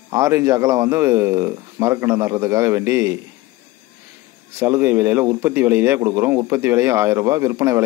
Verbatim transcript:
ஆறு இன்ச் அகலம் வந்து மரக்கன்று நடுறதுக்காக வேண்டி சலுகை விலையில் உற்பத்தி விலையிலே கொடுக்குறோம். உற்பத்தி விலையும் ஆயிரம் ரூபாய், விற்பனை விலை